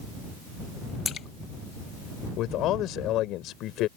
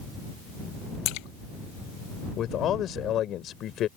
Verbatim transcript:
With all this elegance befitting